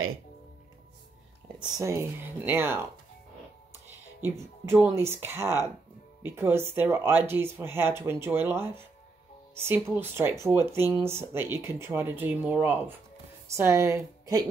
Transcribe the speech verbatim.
Let's see. Now, you've drawn this card because there are ideas for how to enjoy life. Simple, straightforward things that you can try to do more of. So keep